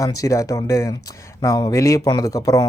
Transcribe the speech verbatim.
காமிச்சிடாதோண்டு நான் வெளியே போனதுக்கப்புறம்